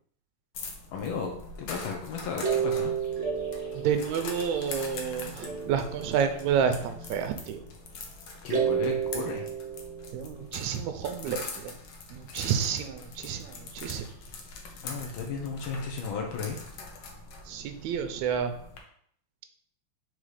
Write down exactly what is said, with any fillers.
Amigo, ¿qué pasa? ¿Cómo estás? ¿Qué pasa? De nuevo, las cosas en Úbeda están feas, tío. ¿Qué ocurre? ocurre? Tengo muchísimo homeless, tío. Muchísimo, muchísimo, muchísimo. Ah, ¿estás viendo mucha gente sin hogar por ahí? Sí, tío, o sea...